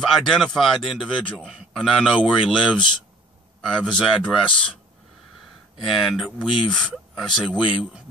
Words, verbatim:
I've identified the individual, and I know where he lives. I have his address, and we've, I say we,